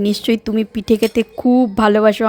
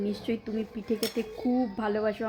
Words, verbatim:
নিশ্চয়ই তুমি পিঠে খেতে খুব ভালোবাসো।